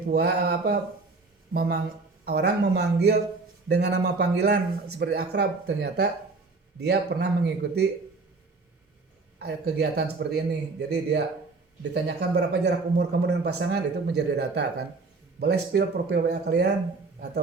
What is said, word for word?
Wah, apa memang orang memanggil dengan nama panggilan seperti akrab, ternyata dia pernah mengikuti kegiatan seperti ini. Jadi dia ditanyakan berapa jarak umur kamu dengan pasangan, itu menjadi data kan. Boleh spill profil W A kalian atau